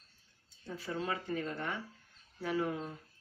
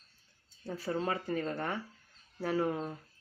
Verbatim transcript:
ನಾನು ಸರ್ವ್ ಮಾಡ್ತೀನಿ ಇವಾಗ. ನಾನು